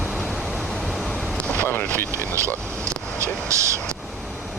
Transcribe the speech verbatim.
five hundred feet in the slot. Checks.